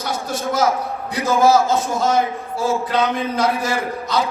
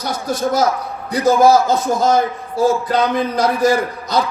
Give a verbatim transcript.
স্বাস্থ্যসেবা, বিধবা, অসহায় ও গ্রামীণ নারীদের